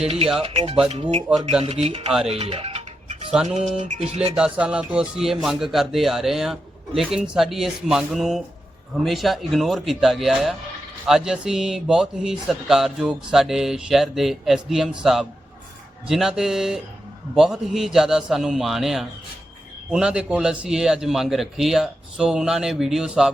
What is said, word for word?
ਜਿਹੜੀ ਆ ਉਹ ਬਦਬੂ ਔਰ ਗੰਦਗੀ ਆ ਰਹੀ ਆ। ਸਾਨੂੰ ਪਿਛਲੇ ਦਸ ਸਾਲਾਂ ਤੋਂ ਅਸੀਂ ਇਹ ਮੰਗ ਕਰਦੇ ਆ ਰਹੇ ਹਾਂ, ਲੇਕਿਨ ਸਾਡੀ ਇਸ ਮੰਗ ਨੂੰ ਹਮੇਸ਼ਾ ਇਗਨੋਰ ਕੀਤਾ ਗਿਆ ਆ। ਅੱਜ ਅਸੀਂ ਬਹੁਤ ਹੀ ਸਤਿਕਾਰਯੋਗ ਸਾਡੇ ਸ਼ਹਿਰ ਦੇ ਐਸ ਡੀ ਐਮ ਸਾਹਿਬ, ਜਿਨ੍ਹਾਂ 'ਤੇ ਬਹੁਤ ਹੀ ਜ਼ਿਆਦਾ ਸਾਨੂੰ ਮਾਣ ਆ, ਉਹਨਾਂ ਦੇ ਕੋਲ ਅਸੀਂ ਇਹ ਅੱਜ ਮੰਗ ਰੱਖੀ ਆ। ਸੋ ਉਹਨਾਂ ਨੇ ਵੀਡੀਓ ਸਾਹਿਬ